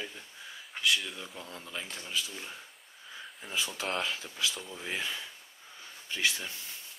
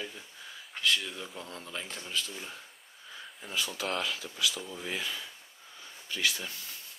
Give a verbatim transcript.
Je ziet het ook al aan de lengte van de stoelen. En dan stond daar de pastoor weer, priester.